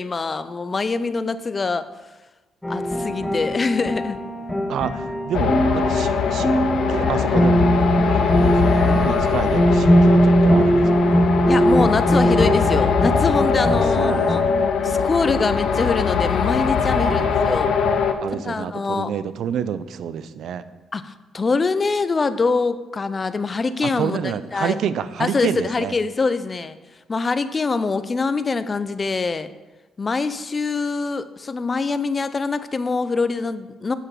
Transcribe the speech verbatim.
今もうマイアミの夏が暑すぎてあ、でもなんかししあそこでも夏ぐらいで湿気はちょっとあるんですか？いやもう夏はひどいですよ。夏ほんであのスコールがめっちゃ降るのでもう毎日雨降るんですよ。あれですよね、あとトルネードトルネードも来そうですしね。あ、トルネードはどうかな。でもハリケーンはもう大体ハリケーンかハリケーンですね。ハリケーンです。そうですね。まあハリケーンはもう沖縄みたいな感じで毎週そのマイアミに当たらなくてもフロリダの